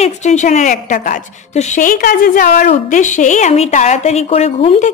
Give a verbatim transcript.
এক্সটেনশনের একটা কাজ। তো সেই কাজে যাওয়ার উদ্দেশ্যেই আমি তাড়াতাড়ি করে ঘুম থেকে